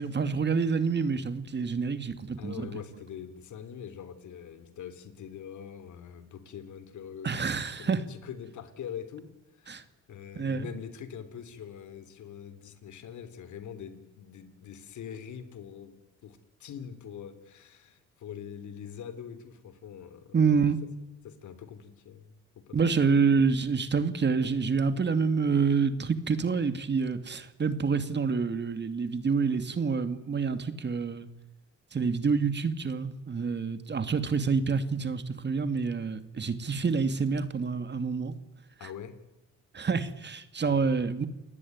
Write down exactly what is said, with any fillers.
Enfin, je regardais les animés, mais je t'avoue que les génériques, j'ai Ah complètement non, mais zappé. moi, c'était des dessins animés, genre, t'es, euh, t'as aussi T'es dehors, euh, Pokémon, tous les, les trucs que tu connais par cœur et tout. Euh, et Euh, même les trucs un peu sur, euh, sur euh, Disney Channel, c'est vraiment des, des, des séries pour, pour teen, pour, euh, pour les, les, les ados et tout. Franchement, euh, ça, hmm. c'est- ça, c'était un peu compliqué. Faut pas Moi, trop. je, je- je t'avoue que j'ai j'ai eu un peu la même euh, truc que toi. Et puis, euh, même pour rester dans le, le- les, les vidéos et les sons, euh, moi, il y a un truc, euh, c'est les vidéos YouTube, tu vois. Euh, alors, tu vas trouver ça hyper kitsch, hein, je te préviens, mais euh, j'ai kiffé la S M R pendant un, un moment. Ah ouais? Genre, euh,